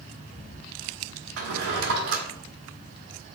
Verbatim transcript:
(no speech)